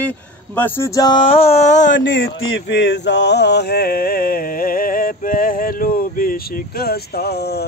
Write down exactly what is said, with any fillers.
बस जानती फिजा है, पहलू भी शिकस्ता